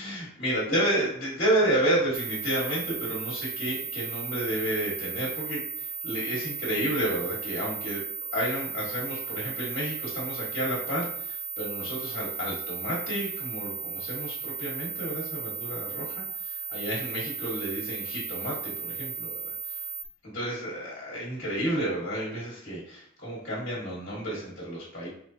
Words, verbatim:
Mira, debe de debe de haber definitivamente, pero no sé qué qué nombre debe de tener, porque le es increíble, ¿verdad? Que aunque hayan hacemos, por ejemplo, en México estamos aquí a la par, pero nosotros al al tomate, como lo conocemos propiamente, ¿verdad? Esa verdura roja, allá en México le dicen jitomate, por ejemplo, ¿verdad? Entonces, ah, increíble, ¿verdad? Hay veces que cómo cambian los nombres entre los países.